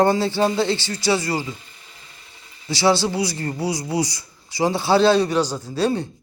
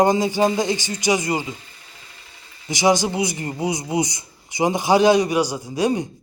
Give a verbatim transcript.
Arabanın ekranında eksi üç yazıyordu. Dışarısı buz gibi, buz buz. Şu anda kar yağıyor biraz zaten değil mi?